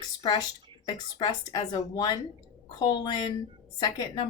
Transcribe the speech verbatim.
expressed expressed as a one colon second number